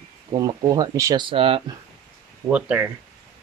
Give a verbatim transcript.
kung makuha ni siya sa water